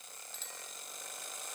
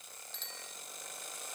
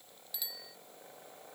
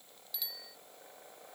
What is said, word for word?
(no speech)